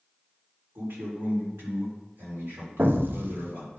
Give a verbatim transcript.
Book your room too, and we shall talk further about